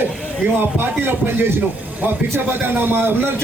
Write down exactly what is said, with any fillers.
మేము ఆ పార్టీలో పనిచేసినాం. మా భిక్షపతి అన్న మా అందరూ